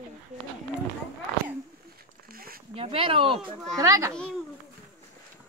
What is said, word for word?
Ya pero, traga.